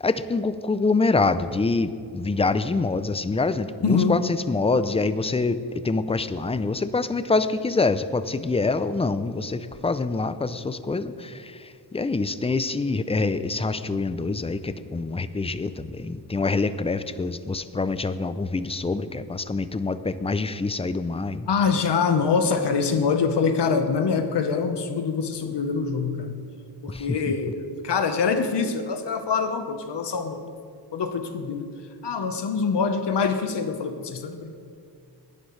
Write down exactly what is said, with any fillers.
É tipo um conglomerado de milhares de mods, assim, milhares não, tipo, uhum. uns quatrocentos mods, e aí você tem uma questline, você basicamente faz o que quiser, você pode seguir ela ou não, e você fica fazendo lá, faz as suas coisas, e é isso. Tem esse, é, esse Rasturian dois aí, que é tipo um R P G também, tem o R L Craft, que você provavelmente já viu algum vídeo sobre, que é basicamente o modpack mais difícil aí do Mine. Ah, já, nossa, cara, esse mod, eu falei, cara, na minha época já era um absurdo você sobreviver no jogo, cara, porque... Cara, já era difícil. Os caras falaram, não, pô, a gente vai lançar um mod. Quando eu fui descobrindo, ah, lançamos um mod que é mais difícil ainda. Eu falei, pô, vocês estão de bem.